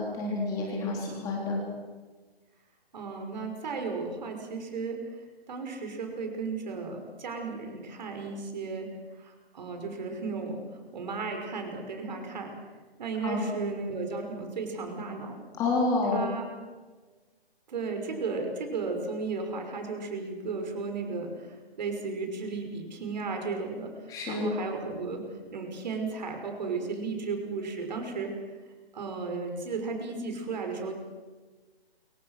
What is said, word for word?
但是你也非常喜欢的。哦，那再有的话，其实当时是会跟着家里人看一些，呃，就是那种我妈爱看的，跟着她看。那应该是哦。那个叫什么《最强大脑》，它哦。对，这个这个综艺的话，它就是一个说那个类似于智力比拼呀这种的，然后还是。有很多那种天才，包括有一些励志故事。当时，呃，记得它第一季出来的时候